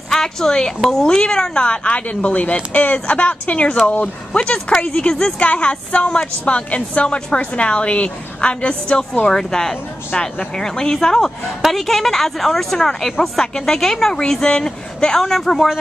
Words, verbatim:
actually, believe it or not, I didn't believe it, is about ten years old, which is crazy because this guy has so much spunk and so much personality. I'm just still floored that, that apparently he's that old. But he came in as an owner surrender on April second. They gave no reason. They owned him for more than